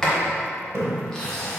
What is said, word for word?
(no speech)